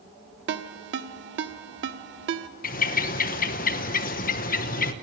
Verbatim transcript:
(no speech)